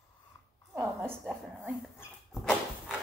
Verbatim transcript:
Oh, most definitely.